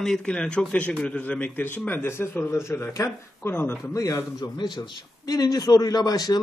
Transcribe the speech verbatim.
Yetkililerine çok teşekkür ederiz emekleri için. Ben de size soruları çözerken konu anlatımında yardımcı olmaya çalışacağım. Birinci soruyla başlayalım.